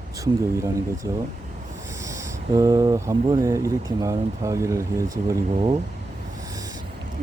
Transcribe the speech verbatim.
충격이라는 거죠. 어, 한 번에 이렇게 많은 파괴를 해줘버리고